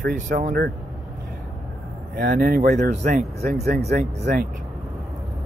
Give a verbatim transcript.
three cylinder. And anyway, there's zinc, zinc, zinc, zinc, zinc.